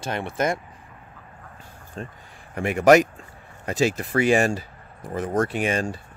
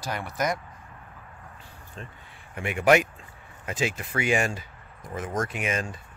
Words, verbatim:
time with that. Okay. I make a bite. I take the free end or the working end